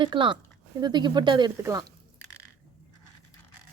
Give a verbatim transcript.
எடுக்கலாம், இதை தூக்கி போட்டு அதை எடுத்துக்கலாம்.